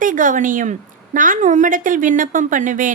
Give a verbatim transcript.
கவனியும். நான் உம்மிடத்தில் விண்ணப்பம் பண்ணுவேன்.